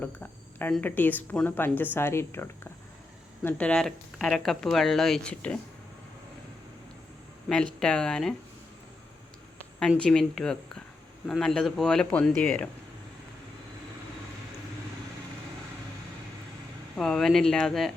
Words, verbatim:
കൊടുക്കുക. രണ്ട് ടീസ്പൂണ് പഞ്ചസാര ഇട്ട് കൊടുക്കുക. എന്നിട്ടൊരു അര അര കപ്പ് വെള്ളം ഒഴിച്ചിട്ട് മെൽറ്റാകാൻ അഞ്ച് മിനിറ്റ് വെക്കുക. എന്നാൽ നല്ലതുപോലെ പൊന്തി വരും. ഓവനില്ലാതെ